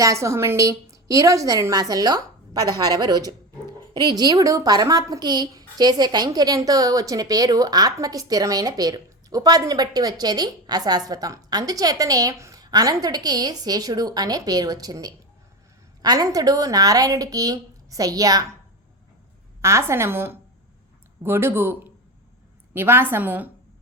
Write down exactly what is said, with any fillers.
దాసోహమండి. ఈరోజు ధనుర్మాసంలో పదహారవ రోజు. ఈ జీవుడు పరమాత్మకి చేసే కైంకర్యంతో వచ్చిన పేరు ఆత్మకి స్థిరమైన పేరు. ఉపాధిని బట్టి వచ్చేది అశాశ్వతం. అందుచేతనే అనంతుడికి శేషుడు అనే పేరు వచ్చింది. అనంతుడు నారాయణుడికి శయ్య, ఆసనము, గొడుగు, నివాసము,